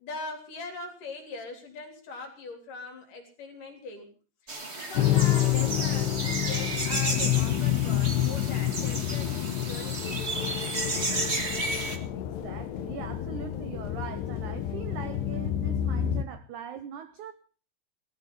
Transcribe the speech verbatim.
The fear of failure shouldn't stop you from experimenting. Some of the lessons yet are they often worth more than temporary security. Exactly, absolutely, you're right. And I feel like if this mindset applies not just